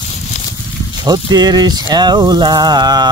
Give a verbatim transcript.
ছত্রিশ শ্যাওলা